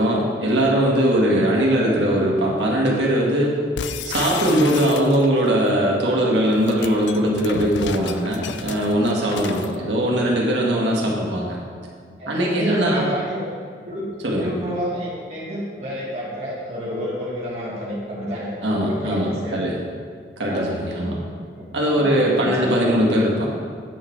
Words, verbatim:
எல்லாரும் வந்து ஒரு அணியில இருக்கிற ஒரு ப பன்னெண்டு பேர் வந்து சாப்பிடும்போது அவங்கவங்களோட தோழர்கள், நண்பர்களோட கூடத்துக்கு அப்படியே போவாங்க. அ ஒண்ணா சாப்பிட மாட்டோம். ஏதோ ஒன்று, ரெண்டு பேர் வந்து ஒண்ணா சாப்பிடுவாங்க. அன்னைக்கு என்னன்னா எல்லாரும் குடு சொல்லுங்க. குடும்பமாவே இணைந்து வேலை பார்க்கிற ஒரு ஒரு ஒரு விதமான பணி. அப்படித்தானே? ஆமா, ஒரு ஆமா. கிராமத்த கரெ சேர்ந்த. கரெக்ட்டா சொன்னீங்க. ஆமா. அது ஒரு பன்னெண்டு, பதிமூணு பேர் இருப்பாங்க.